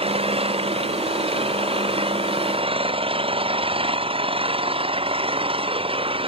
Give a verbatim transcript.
(no speech)